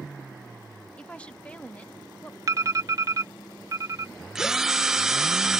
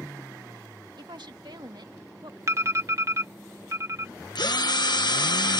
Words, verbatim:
If I should fail in it, what...